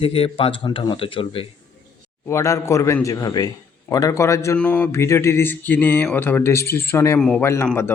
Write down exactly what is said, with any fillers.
থেকে পাঁচ ঘন্টার মতো চলবে। অর্ডার করবেন যেভাবে, অর্ডার করার জন্য ভিডিওটির স্ক্রিনে অথবা ডেসক্রিপশনে মোবাইল নাম্বার দেওয়া